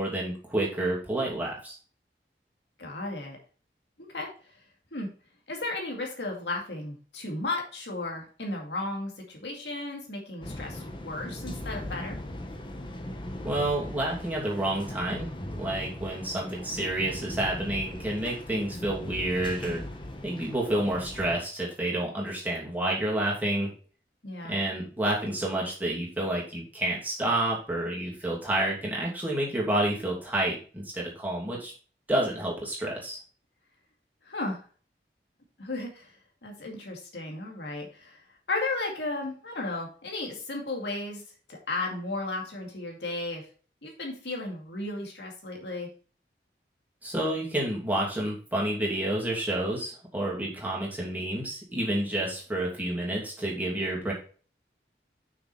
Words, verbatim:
more than quick or polite laughs. Got it. Okay. Hmm. Is there any risk of laughing too much or in the wrong situations, making stress worse instead of better? Well, laughing at the wrong time, like when something serious is happening, can make things feel weird or make people feel more stressed if they don't understand why you're laughing. Yeah. And laughing so much that you feel like you can't stop or you feel tired can actually make your body feel tight instead of calm, which doesn't help with stress. Huh. That's interesting. All right. Are there like um, I don't know, any simple ways to add more laughter into your day if you've been feeling really stressed lately? So you can watch some funny videos or shows or read comics and memes, even just for a few minutes to give your brain